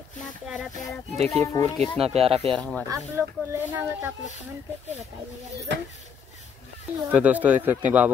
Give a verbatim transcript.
इतना प्यारा प्यारा देखिए फूल कितना प्यारा प्यारा हमारे। आप लोग को लेना हो तो आप लोग कमेंट करके बताइएगा। तो दोस्तों देख सकते हैं बाबू